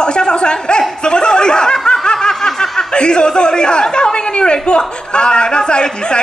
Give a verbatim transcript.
下放酸，哎，怎么这么厉害？你怎么这么厉害？在后面跟你蕊过。啊，那下一题，下。